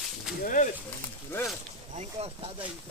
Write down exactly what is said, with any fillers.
Llueve, llueve.